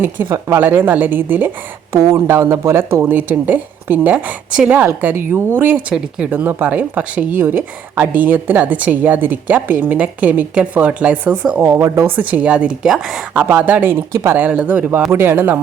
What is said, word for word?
എനിക്ക് വളരെ നല്ല രീതിയിൽ പൂ ഉണ്ടാവുന്ന പോലെ തോന്നിയിട്ടുണ്ട്. പിന്നെ ചില ആൾക്കാർ യൂറിയ ചെടിക്ക് ഇടുമെന്ന് പറയും. പക്ഷേ ഈ ഒരു അഡീനിയത്തിന് അത് ചെയ്യാതിരിക്കുക. പിന്നെ കെമിക്കൽ ഫെർട്ടിലൈസേഴ്സ് ഓവർഡോസ് ചെയ്യാതിരിക്കുക. അപ്പോൾ അതാണ് എനിക്ക് പറയാനുള്ളത്. ഒരുപാട് കൂടിയാണ് നമ്മൾ